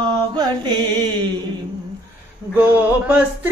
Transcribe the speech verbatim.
गोपस्त्री